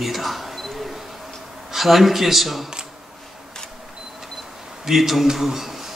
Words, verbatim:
하나님께서 미 동부